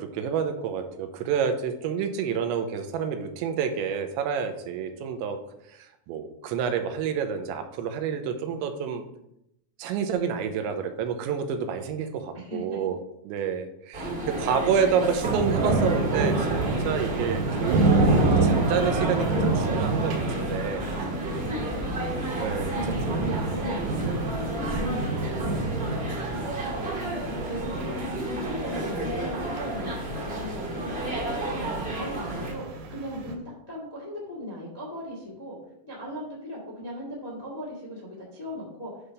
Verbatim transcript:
그렇게 해 봐야 될 것 같아요. 그래야지 좀 일찍 일어나고 계속 사람이 루틴되게 살아야지 좀 더 그 뭐 그날에 뭐 할 일이라든지 앞으로 할 일도 좀 더 좀 창의적인 아이디어라 그럴까요? 뭐 그런 것들도 많이 생길 것 같고. 네. 근데 과거에도 한번 시도는 해 봤었는데 진짜 이게 그 잠자는 시간이 가장 중요한 것 같은데 네 진짜 좀 그냥 눈 딱 감고 핸드폰 그냥 아예 꺼 버리시고 그냥 알람도 필요 없고 그냥 핸드폰 꺼 버리시고 저기다 치워 놓고